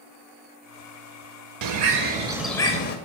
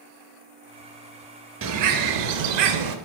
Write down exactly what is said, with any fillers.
(no speech)